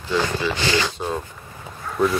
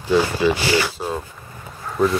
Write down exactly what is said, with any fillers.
Good, good, good. So we're just